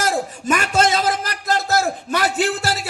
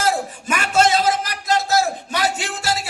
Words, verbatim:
మాతో ఎవరు మాట్లాడతారు? మా జీవితానికి